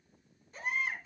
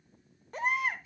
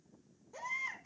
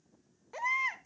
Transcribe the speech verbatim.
(no speech)